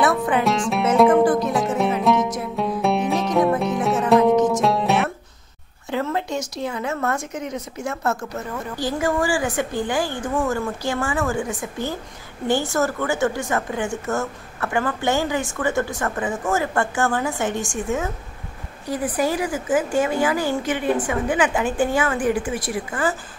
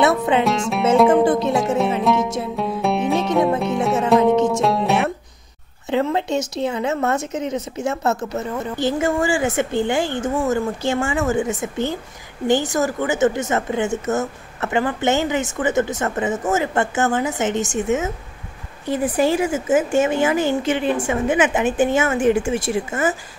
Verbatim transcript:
Hello friends, welcome to Kilakara Honey Kitchen. இன்னைக்கு நம்ம Kilakara Honey Kitchenல ரொம்ப டேஸ்டியான மாசிக்கறி ரெசிபி தான் பார்க்க போறோம். எங்க ஊர் ரெசிபில இதுவும் ஒரு முக்கியமான ஒரு ரெசிபி. நெய் சோறு கூட தொட்டு சாப்பிடுறதுக்கு, அப்புறமா plain ரைஸ் கூட தொட்டு சாப்பிடுறதுக்கு ஒரு பக்காவான சைட் டிஷ் இது. இது செய்யறதுக்கு தேவையான இன்கிரிடியன்ட்ஸை வந்து நான் தனித்தனியா வந்து எடுத்து வச்சிருக்கேன்.